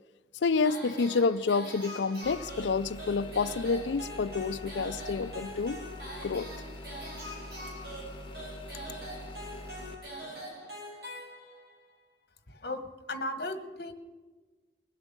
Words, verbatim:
So, yes, the future of jobs will be complex but also full of possibilities for those who can stay open to growth. Uh, another thing